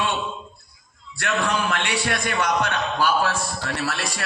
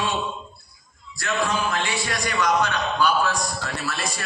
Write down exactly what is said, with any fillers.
तो जब हम मलेशिया से वापस वापस मलेशिया